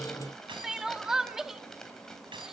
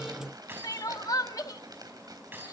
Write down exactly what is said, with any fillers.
They don't love me.